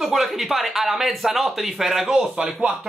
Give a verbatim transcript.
tutto quello che vi pare alla mezzanotte di Ferragosto, alle quattro